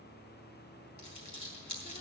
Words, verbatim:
(no speech)